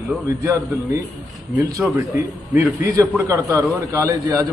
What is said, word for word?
విద్యార్థుల్ని నిల్చోబెట్టి మీరు ఫీజు ఎప్పుడు కడతారు అని కాలేజీ యాజమాన్యం